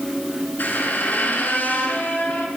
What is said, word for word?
(no speech)